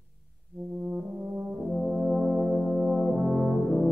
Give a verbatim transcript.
(no speech)